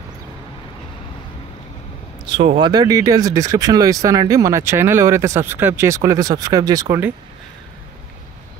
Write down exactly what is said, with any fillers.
So other details డిస్క్రిప్షన్లో ఇస్తానండి. మన ఛానల్ ఎవరైతే సబ్స్క్రైబ్ చేసుకోలేదో సబ్స్క్రైబ్ చేసుకోండి.